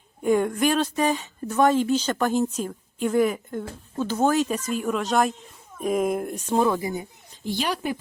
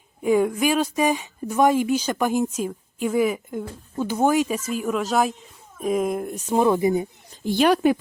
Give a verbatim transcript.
виросте два і більше пагінців, і ви удвоїте свій урожай смородини. Як ми